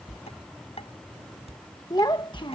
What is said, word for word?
Note